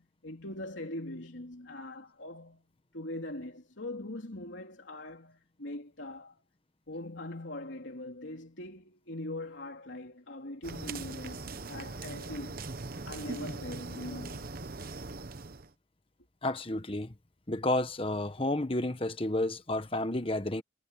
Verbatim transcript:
into the celebrations and of togetherness. So those moments are make the home unforgettable. They stick in your heart like a beautiful memories that exist and never fades, you know. Absolutely. Because uh, home during festivals or family gatherings